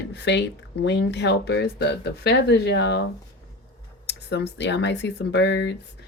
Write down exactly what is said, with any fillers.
Faith, winged helpers, the, the feathers, y'all. Some, y'all might see some birds.